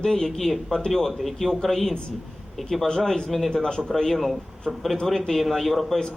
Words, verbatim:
Які патріоти, які українці, які бажають змінити нашу країну, щоб перетворити її на європейську.